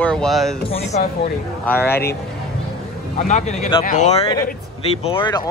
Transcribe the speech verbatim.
Score was twenty-five forty. Alrighty. I'm not gonna get the board. The board.